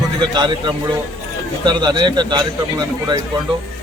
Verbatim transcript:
ಸಾಂಸ್ಕೃತಿಕ ಕಾರ್ಯಕ್ರಮಗಳು ಈ ಥರದ ಅನೇಕ ಕಾರ್ಯಕ್ರಮಗಳನ್ನು ಕೂಡ ಇಟ್ಕೊಂಡು